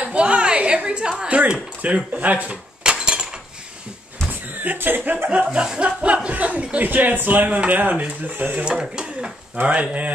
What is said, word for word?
Why? Every time. Three, two, action. You can't slam him down. He just doesn't work. All right, and.